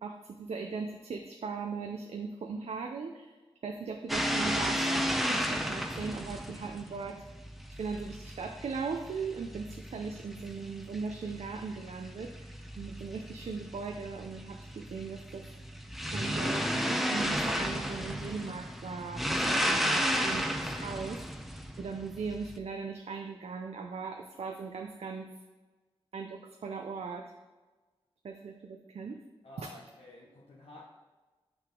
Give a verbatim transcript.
auch zu dieser Identitätssparte, wenn ich in Kopenhagen, ich weiß nicht, ob du das schon hast, aber wir hatten dort, ich bin dann durch die Stadt gelaufen und bin zufällig in so einem wunderschönen Garten gelandet, mit so einem richtig schönen Gebäude, und ich habe gesehen, dass das ein Jugendmarkt war, ein Haus oder Museum. Ich bin leider nicht reingegangen, aber es war so ein ganz, ganz eindrucksvoller Ort. Ich weiß nicht, ob du das kennst. Ah, okay, in Kopenhagen.